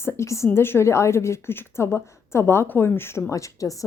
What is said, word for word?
İkisini de şöyle ayrı bir küçük taba tabağa koymuştum açıkçası.